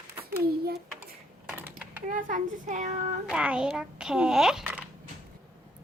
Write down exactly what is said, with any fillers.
일어서 앉으세요. 자, 이렇게